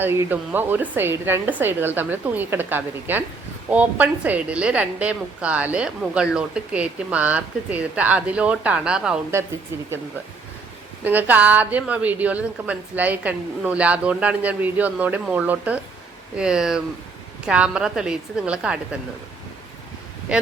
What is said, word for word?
ഇടുമ്പോൾ ഒരു സൈഡ് രണ്ട് സൈഡുകൾ തമ്മിൽ തൂങ്ങിക്കിടക്കാതിരിക്കാൻ ഓപ്പൺ സൈഡിൽ രണ്ടേ മുക്കാൽ മുകളിലോട്ട് കയറ്റി മാർക്ക് ചെയ്തിട്ട് അതിലോട്ടാണ് റൗണ്ട് എത്തിച്ചിരിക്കുന്നത്. നിങ്ങൾക്ക് ആദ്യം ആ വീഡിയോയിൽ നിങ്ങൾക്ക് മനസ്സിലായി കണ്ടില്ല, അതുകൊണ്ടാണ് ഞാൻ വീഡിയോ ഒന്നുകൂടെ മുകളിലോട്ട് ക്യാമറ തെളിയിച്ച് നിങ്ങളെ കാട്ടി തന്നത്.